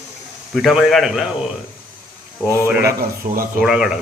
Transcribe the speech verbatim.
पिठामध्ये काय टाकला? ओवा वगैरे सोडा सोडा सोडा का टाकला?